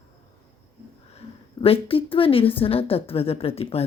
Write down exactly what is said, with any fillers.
ವ್ಯಕ್ತಿತ್ವ ನಿರಸನ ತತ್ವದ ಪ್ರತಿಪಾದನೆ.